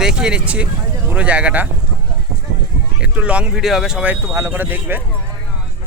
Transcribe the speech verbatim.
দেখিয়ে নিচ্ছি পুরো জায়গাটা, একটু লং ভিডিও হবে, সবাই একটু ভালো করে দেখবে।